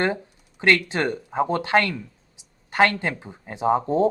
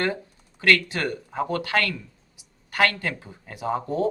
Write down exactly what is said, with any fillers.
크리에이트 하고 타임 타임 템프에서 하고